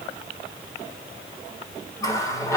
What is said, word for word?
(no speech)